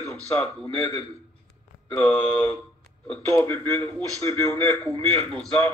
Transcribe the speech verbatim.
sad u nedelju, to bi ušli bi u neku mirnu zabavu.